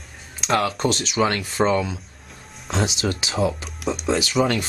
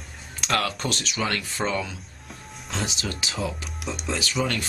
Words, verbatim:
Uh, of course, it's running from. Let's do a top. It's running